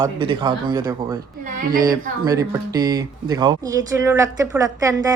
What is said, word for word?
हाथ भी दिखा दूँ, ये देखो भाई, ये मेरी पट्टी दिखाओ, ये जो लुढ़कते फुड़कते अंदर